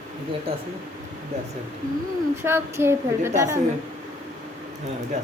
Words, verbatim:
সব খেয়ে ফেলবে, তারা না।